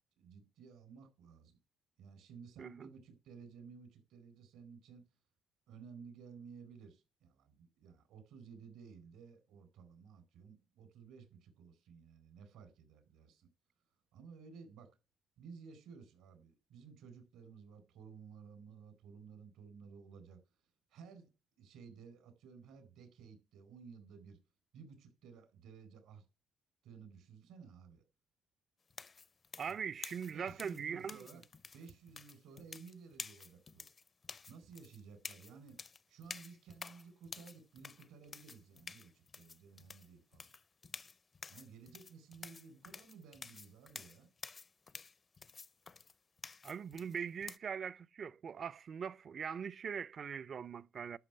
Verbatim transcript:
ciddiye almak lazım. Yani şimdi Hı sen bir hı. buçuk derece, bir buçuk derece senin için önemli gelmeyebilir. Yani, yani otuz yedi değil de ortalama atıyorum otuz beş buçuk olsun yani ne fark eder dersin. Ama öyle bak biz yaşıyoruz abi. Bizim çocuklarımız var, torunlarımız var, torunların torunları olacak. Her şeyde atıyorum her decade'de on yılda bir bir buçuk dere- derece arttığını düşünsene abi. Abi şimdi zaten beş yüz yıl dünyanın sonra beş yüz yıl sonra elli derece olacak bu. Nasıl yaşayacaklar? Yani şu an biz kendimizi kurtardık. Bunu kurtarabiliriz yani. Bir buçuk derece önemli değil falan. Ama gelecek nesilleri bu kadar mı benciliz abi ya? abi bunun bencillikle alakası yok. Bu aslında f- yanlış yere kanalize olmakla alakalı.